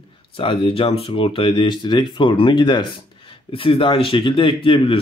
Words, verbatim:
sadece cam sigortayı değiştirerek sorunu gidersin. Siz de aynı şekilde ekleyebilirsiniz.